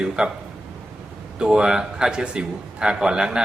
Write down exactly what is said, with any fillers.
สิวกับตัวฆ่าเชื้อสิวทาก่อนล้างหน้า